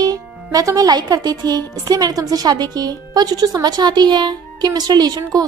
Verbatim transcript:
मैं तुम्हें लाइक करती थी इसलिए मैंने तुमसे शादी की। पर चूचू समझ आती है कि मिस्टर लीजुन को